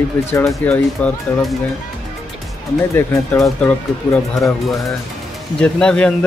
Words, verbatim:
पे चढ़ के वही पर तड़प गए। हम नहीं देख रहे हैं तड़प तड़प के पूरा भरा हुआ है। जितना भी अंदर